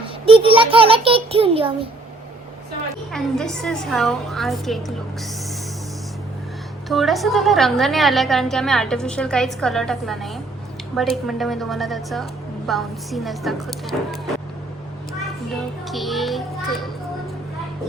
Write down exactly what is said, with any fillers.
दीदीला खायला केक ठेवून देऊ आम्ही. And this is how our cake looks. थोडासा त्याला रंग नाही आला कारण की आम्ही आर्टिफिशियल काहीच कलर टाकला नाही. बट एक मिनटं मी तुम्हाला त्याचं बाउन्सीनेस दाखवते. केक